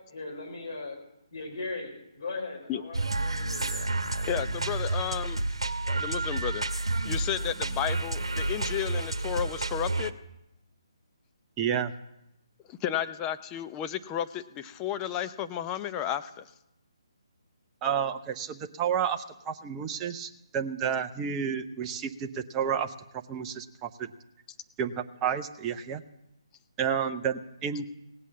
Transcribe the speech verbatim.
Here, let me, uh, yeah, Gary, go ahead. Yeah, yeah so brother, um, the Muslim brother, you said that the Bible, the Injil and the Torah was corrupted? Yeah. Can I just ask you, was it corrupted before the life of Muhammad or after? Uh, okay, so the Torah of the Prophet Moses, then the, he received it, the Torah of the Prophet Moses, Prophet John Baptist, Yahya. Um, then in